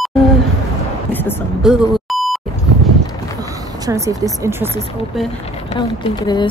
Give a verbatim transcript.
This is some boo. I'm trying to see if this entrance is open. I don't think it is.